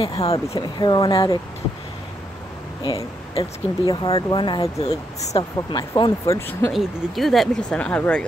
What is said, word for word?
how I became a heroin addict, and it's gonna be a hard one. I had to stuff with my phone, unfortunately, to do that because I don't have regular